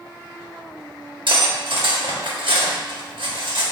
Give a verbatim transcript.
(no speech)